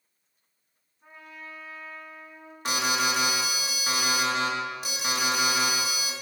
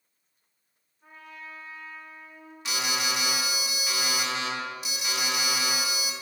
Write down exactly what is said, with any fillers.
(no speech)